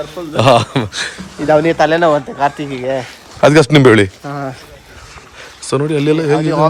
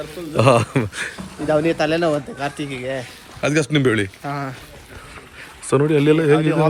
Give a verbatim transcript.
ಇದು ಅವನಿಗೆ ತಲೆನೋವು ಅಂತ ಕಾರ್ತಿಕಿಗೆ ಅದಕ್ಕೆ ಅಷ್ಟು ನಿಂಬೆ ಹುಳಿ. ಸೊ ನೋಡಿ ಅಲ್ಲೆಲ್ಲ ಹೇಗೆ